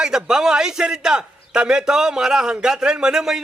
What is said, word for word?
દબ્બામાં આવી છે રીતના તમે તો મારા હંગાત રહીને મને